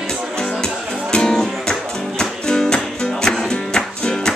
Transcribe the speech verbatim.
(no speech)